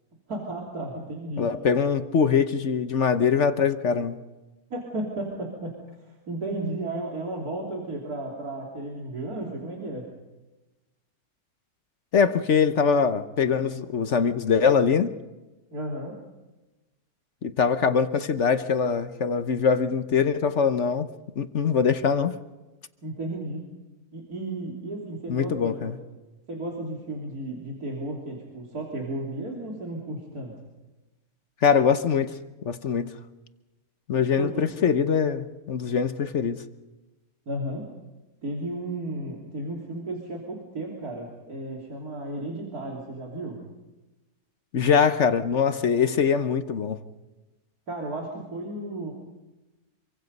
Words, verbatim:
Ah, tá, Ela entendi. pega um porrete de, de madeira e vai atrás do cara, né? Entendi. Aí ela, ela volta o quê? Pra, pra querer vingança? Como é que é? É, porque ele tava pegando os, os amigos dela ali, né? Aham. E tava acabando com a cidade que ela, que ela viveu a vida inteira, então ela falou, não, não, não vou deixar, não. Entendi. E, e, e assim, você Muito bom, gosta, cara. você gosta de filme de, de terror que é tipo só terror mesmo ou você não curte tanto? Cara, eu gosto muito, gosto muito. Meu gênero Eu, preferido é um dos gêneros preferidos. aham. Teve um, teve um filme que eu assisti há pouco tempo, cara. É, chama Hereditário, você já viu? Já, cara, nossa, esse aí é muito bom. Cara, eu acho que foi o,